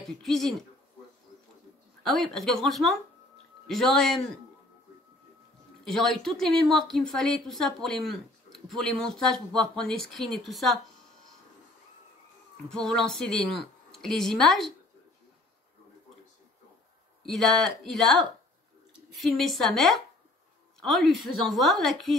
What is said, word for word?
Tu cuisines. Ah oui, parce que franchement, j'aurais j'aurais eu toutes les mémoires qu'il me fallait, tout ça pour les, pour les montages, pour pouvoir prendre les screens et tout ça, pour vous lancer les, les images. Il a, il a filmé sa mère en lui faisant voir la cuisine.